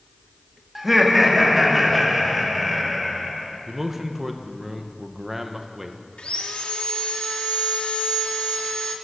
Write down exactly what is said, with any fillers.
He motioned towards the room where Graham must wait.